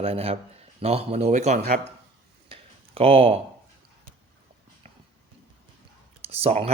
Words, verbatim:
อะไรนะครับเนาะมโนไว้ก่อนครับก็สองครับ